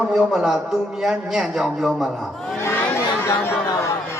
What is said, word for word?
ပြောမလားသူများညံ့ကြောင်ပြောမလား